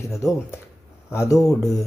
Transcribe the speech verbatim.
இருக்கிறதோ அதோடு